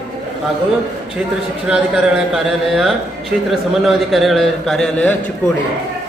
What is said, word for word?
ಹಾಗೂ ಕ್ಷೇತ್ರ ಶಿಕ್ಷಣಾಧಿಕಾರಿಗಳ ಕಾರ್ಯಾಲಯ, ಕ್ಷೇತ್ರ ಸಮನ್ವಯಾಧಿಕಾರಿಗಳ ಕಾರ್ಯಾಲಯ ಚಿಕ್ಕೋಡಿ.